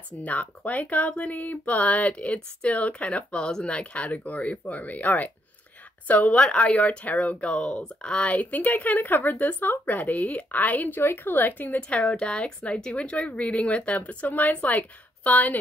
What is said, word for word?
It's not quite goblin-y, but it still kind of falls in that category for me. All right. So what are your tarot goals? I think I kind of covered this already. I enjoy collecting the tarot decks and I do enjoy reading with them, but so mine's like fun